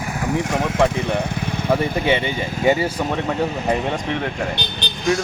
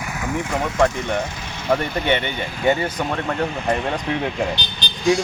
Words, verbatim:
मी प्रमोद पाटील. माझं इथं गॅरेज आहे. गॅरेज समोर एक माझ्या हायवेला स्पीड ब्रेकर आहे. स्पीड